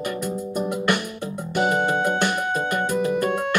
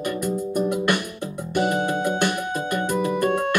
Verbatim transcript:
(no speech)